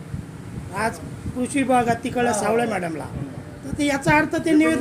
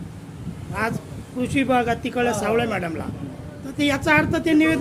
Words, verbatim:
आज कृषी विभागात तिकडल्या सावळे मॅडमला, तर याचा अर्थ ते निवेदन